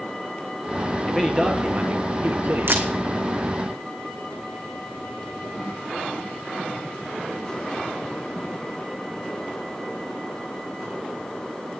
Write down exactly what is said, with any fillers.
If any dog came on you, he would kill you.